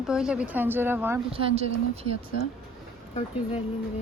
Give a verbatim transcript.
Böyle bir tencere var. Bu tencerenin fiyatı dört yüz elli lira.